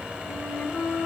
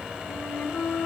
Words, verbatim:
(no speech)